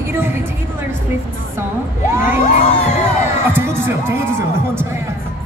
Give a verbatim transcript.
이름이 테일러 스위프트 song. 아 적어주세요. 적어주세요. 네, 먼저.